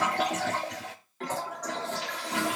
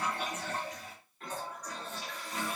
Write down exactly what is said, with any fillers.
(no speech)